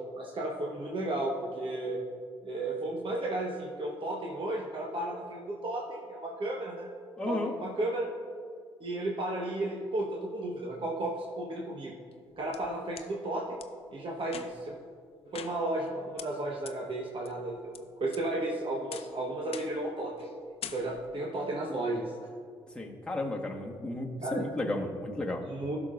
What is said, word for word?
Mas, cara, foi muito legal, porque é, foi um dos mais legais, assim, porque o totem hoje, o cara para na frente do totem, é uma câmera, né? Uhum. Uma câmera, e ele para ali e ele, pô, eu tô com dúvida, qual copo combina comigo? O cara para na frente do totem e já faz isso. Foi uma loja, uma das lojas da H B espalhada aí. Depois você vai ver, algumas, algumas aderiram ao totem. Então já tem o totem nas lojas. Sim, caramba, cara, muito, isso cara, é muito legal, mano, muito legal. Muito,